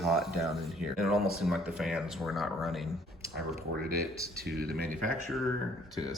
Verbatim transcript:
hot down in here. And it almost seemed like the fans were not running. I reported it to the manufacturer, to